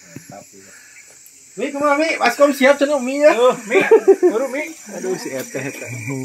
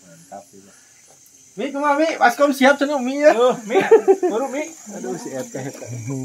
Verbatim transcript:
Mi kemana mi? Baskom siap cenah mi ya. Mi, baru mi. Aduh si eta eta.